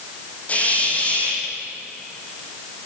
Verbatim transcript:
(no speech)